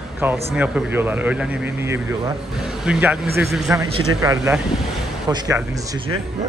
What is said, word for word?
Kahvaltısını yapabiliyorlar, öğlen yemeğini yiyebiliyorlar. Dün geldiğimizde bize bir tane içecek verdiler. Hoş geldiniz içeceği.